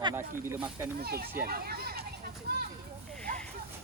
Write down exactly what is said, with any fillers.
Sana ki bila makan ni mesti kesian.